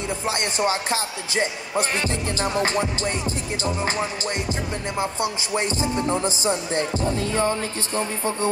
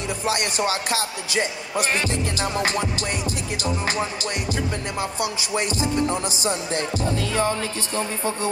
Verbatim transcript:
The flyer, so I cop the jet. Must be thinking I'm a one-way ticket on a runway, tripping in my feng shui, sipping on a Sunday. None of y'all niggas gonna be fucking